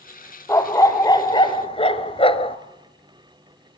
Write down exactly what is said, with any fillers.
(no speech)